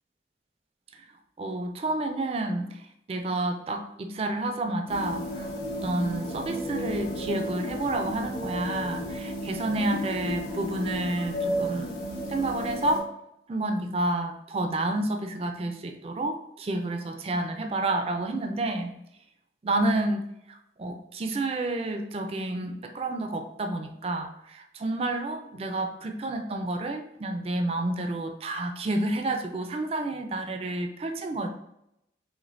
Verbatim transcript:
어 처음에는 내가 딱 입사를 하자마자 어떤 서비스를 기획을 해 보라고 하는 거야. 개선해야 될 부분을 조금 생각을 해서 "한번 네가 더 나은 서비스가 될 수 있도록 기획을 해서 제안을 해 봐라."라고 했는데, 나는 어 기술적인 백그라운드가 없다 보니까 정말로 내가 불편했던 거를 그냥 내 마음대로 다 기획을 해 가지고 상상의 나래를 펼친 거